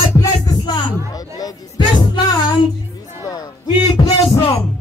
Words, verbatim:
I bless this land. This land, we blossom.